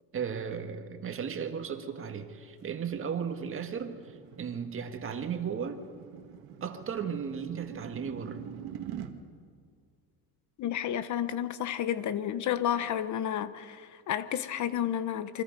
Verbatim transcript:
آه، ما يخليش اي فرصه تفوت عليه. لان في الاول وفي الاخر انت هتتعلمي جوه اكتر من اللي انت هتتعلميه بره. دي حقيقة فعلا كلامك صح جدا، يعني ان شاء الله هحاول ان انا اركز في حاجة وان انا